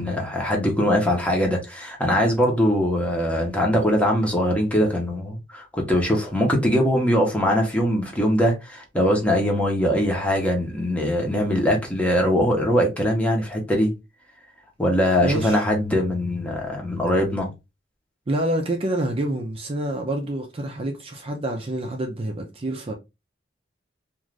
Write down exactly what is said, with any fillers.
حد يكون واقف على الحاجة ده. انا عايز برضو، آه، انت عندك ولاد عم صغيرين كده، كانوا كنت بشوفهم، ممكن تجيبهم يقفوا معانا في يوم في اليوم ده، لو عوزنا اي مية اي حاجة ن- نعمل الاكل، روق روق الكلام يعني في الحتة دي، ولا اشوف انا ماشي. حد من آه، من قرايبنا. لا لا كده كده انا هجيبهم، بس انا برضو اقترح عليك تشوف حد علشان العدد ده هيبقى كتير.